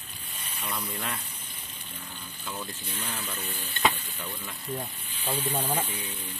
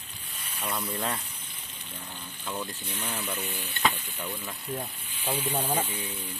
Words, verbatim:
Alhamdulillah. Nah, kalau di sini mah baru satu tahun lah. Iya. Kalau di mana-mana? Di